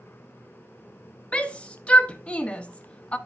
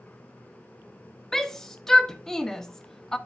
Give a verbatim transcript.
Mister Penis